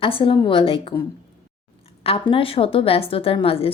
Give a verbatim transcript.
আসসালামু আলাইকুম। আপনার শত ব্যস্ততার মাঝে